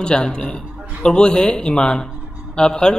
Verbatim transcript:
जानते हैं और वो है ईमान। आप हर